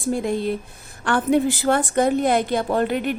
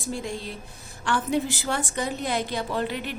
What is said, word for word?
में रहिए। आपने विश्वास कर लिया है कि आप ऑलरेडी